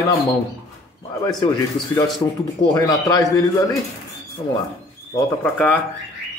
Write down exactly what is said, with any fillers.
na mão. Mas vai ser o jeito, os filhotes estão tudo correndo atrás deles ali. Vamos lá, volta pra cá.